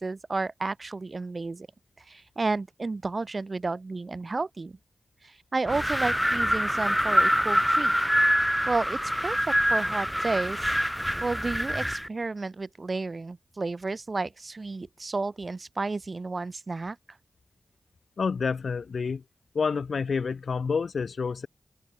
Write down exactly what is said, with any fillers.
practices are actually amazing and indulgent without being unhealthy. I also like freezing some for a cool treat. Well, it's perfect for hot days. Well, do you experiment with layering flavors like sweet, salty, and spicy in one snack? Oh, definitely. One of my favorite combos is roasted